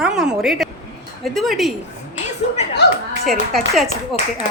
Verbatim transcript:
ஆமாம் ஆமாம் ஒரே டைம் மெதுவாடி சரி தச்சாச்சு ஓகே